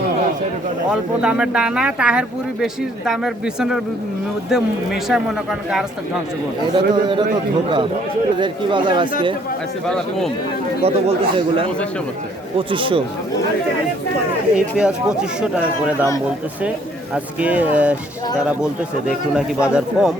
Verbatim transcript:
অল্প দামের ডানা তাহের পুরি বেশি দামের বিছানার মধ্যে মেশায় মনে করেন গাছ ধ্বংস করে। এটা তো এটা তো ধোকা। এর কি বাজার আজকে? আজকে বাজার কম। কত বলতেছে এগুলো? পঁচিশশো বলছে। পঁচিশশো। এই পেঁয়াজ পঁচিশশো টাকা করে দাম বলতেছে আজকে। যারা বলতেছে যে একটু নাকি বাজার কম,